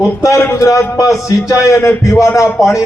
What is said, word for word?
ઉત્તર ગુજરાતમાં સિંચાઈ અને પીવાના પાણી